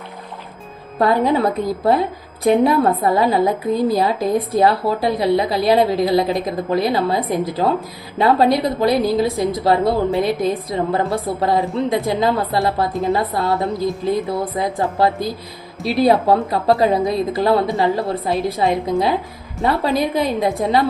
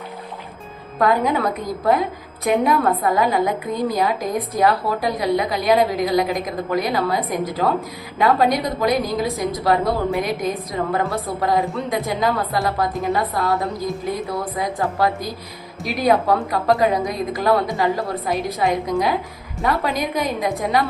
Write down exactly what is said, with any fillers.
பாருங்கள், நமக்கு இப்போ சென்னா மசாலா நல்லா க்ரீமியாக டேஸ்டியாக ஹோட்டல்களில் கல்யாண வீடுகளில் கிடைக்கிறது போலயே நம்ம செஞ்சுட்டோம். நான் பண்ணியிருக்கிறது போலயே நீங்களும் செஞ்சு பாருங்கள். உண்மையிலே டேஸ்ட் ரொம்ப ரொம்ப சூப்பராக இருக்கும். இந்த சென்னா மசாலா பார்த்தீங்கன்னா சாதம், இட்லி, தோசை, சப்பாத்தி, இடியாப்பம், கப்பக்கிழங்கு இதுக்கெல்லாம் வந்து நல்ல ஒரு சைட் டிஷ்ஷாக இருக்குங்க. நான் பண்ணியிருக்க இந்த சென்னா